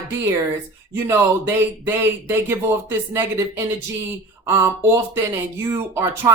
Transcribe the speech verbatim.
ideas, you know, they they they give off this negative energy um often, and you are trying